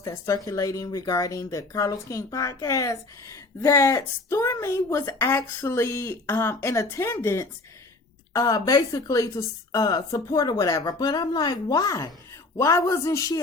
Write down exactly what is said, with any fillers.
that's circulating regarding the Carlos King podcast that Stormy was actually um, in attendance uh, basically to uh, support or whatever. But I'm like, why? Why wasn't she